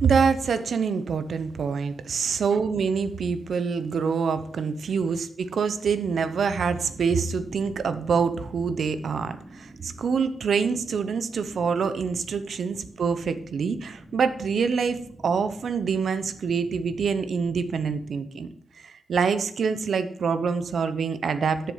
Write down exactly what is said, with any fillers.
That's such an important point. So many people grow up confused because they never had space to think about who they are. School trains students to follow instructions perfectly, but real life often demands creativity and independent thinking. Life skills like problem solving, adaptability,